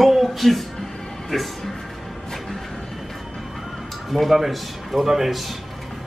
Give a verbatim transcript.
ノー傷です。ノーダメージ、ノーダメージ。